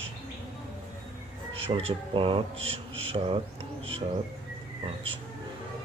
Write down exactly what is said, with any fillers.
ষোলো পাঁচ সাত সাত পাঁচ।